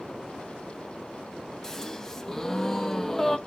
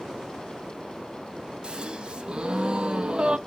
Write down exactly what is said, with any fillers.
(no speech)